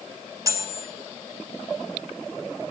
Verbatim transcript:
(no speech)